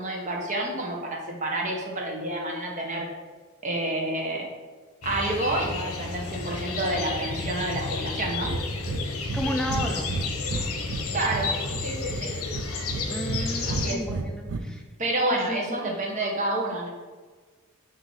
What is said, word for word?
de inversión como para separar eso para el día de mañana tener eh, algo y no depender cien por ciento de la pensión o de la jubilación, ¿no? Como un ahorro. Claro, sí, sí, sí. Mm, Así es. Pero bueno, eso depende de cada uno, ¿no?